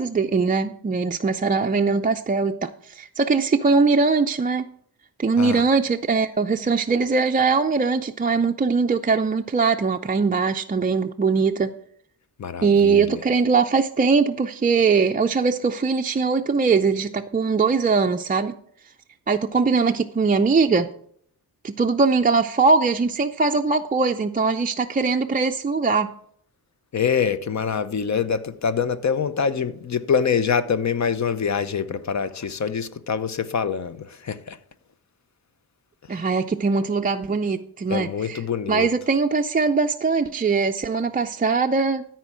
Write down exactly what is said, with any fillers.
dele, né? Eles começaram a vendendo pastel e tal. Só que eles ficam em um mirante, né? Tem um Ah, mirante, é, o restaurante deles é- já é um mirante, então é muito lindo, eu quero muito ir lá. Tem uma praia embaixo também, muito bonita. E eu tô maravilha. querendo ir lá faz tempo, porque a última vez que eu fui ele tinha oito meses, ele já tá com dois anos, sabe? Aí eu tô combinando aqui com minha amiga, que todo domingo ela folga e a gente sempre faz alguma coisa, então a gente tá querendo ir pra esse lugar. É, que maravilha. Dá- Tá tá dando até vontade de, de planejar também mais uma viagem aí para Paraty, só de escutar você falando. Ai, aqui tem muito lugar bonito, É né? muito Mas eu bonito. tenho passeado bastante. É, semana passada